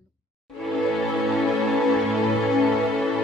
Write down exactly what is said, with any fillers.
(no speech)